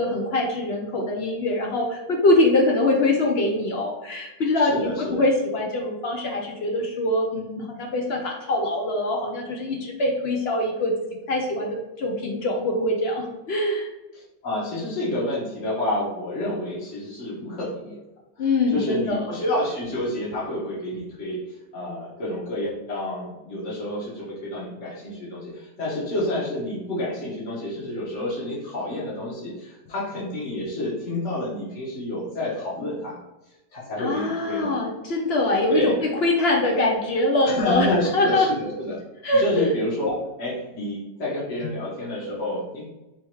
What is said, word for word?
很脍炙人口的音乐，然后会不停地可能会推送给你哦。不知道是的是的。你会不会喜欢这种方式，还是觉得说，嗯，好像被算法套牢了，然后好像就是一直被推销一个自己不太喜欢的这种品种，会不会这样？啊，其实这个问题的话，我认为其实是无可避免的。就嗯，是你不真的。需要去纠结它会不会给你推，呃，各种各样有的时候甚至会推到你不感兴趣的东西。但是就算是你不感兴趣的东西，甚至有时候是你讨厌的东西，它肯定也是听到了你平时有在讨论它，它才会给你推的嘛。啊，真的哎，有一种对。被窥探的感觉了呢。是的是的是的。你就是比如说，诶，你在跟别人聊天的时候，你